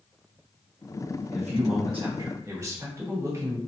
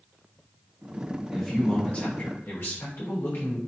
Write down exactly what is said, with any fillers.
A few moments after, a respectable-looking